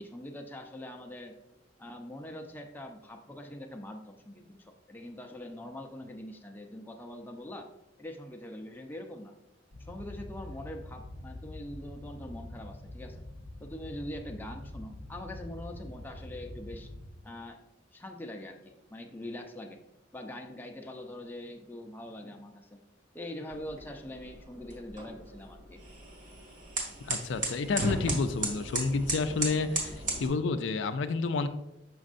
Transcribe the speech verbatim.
সঙ্গীত হচ্ছে আসলে আমাদের আহ, মনের হচ্ছে একটা ভাব প্রকাশ কিন্তু একটা মাধ্যম সঙ্গীত, বুঝছো? এটা কিন্তু আসলে নর্মাল কোনো একটা জিনিস না যে তুমি কথাবার্তা বললা এটাই সঙ্গীত হয়ে গেল, বিষয় কিন্তু এরকম না। সঙ্গীত হচ্ছে তোমার মনের ভাব, মানে তুমি যদি- তোমার ধর মন খারাপ আছে, ঠিক আছে, তো তুমি যদি একটা গান শোনো, আমার কাছে মনে হচ্ছে মনটা আসলে একটু বেশ আহ শান্তি লাগে আর কি, মানে একটু রিল্যাক্স লাগে, বা গান গাইতে পারলো ধরো যে একটু ভালো লাগে আমার কাছে। তো এইভাবে হচ্ছে আসলে আমি সঙ্গীতের সাথে জড়াই পড়ছিলাম আর কি। আচ্ছা আচ্ছা, এটা আসলে ঠিক বলছো বন্ধু। সঙ্গীত যে আসলে কি বলবো, যে আমরা কিন্তু মনে